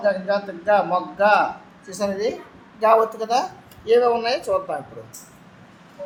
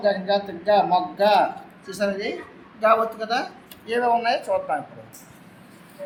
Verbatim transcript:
ఇంకా తిగ్గ మొగ్గ చూసాను, ఇది గా ఒత్తు కదా. ఏవే ఉన్నాయో చూద్దాం ఇప్పుడు.